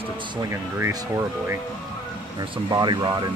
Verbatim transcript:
It's slinging grease horribly. There's some body rot in